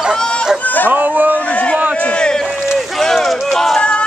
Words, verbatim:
Whole world is watching.